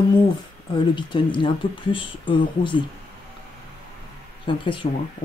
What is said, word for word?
mauve, euh, le Biton, il est un peu plus euh, rosé. J'ai l'impression, hein.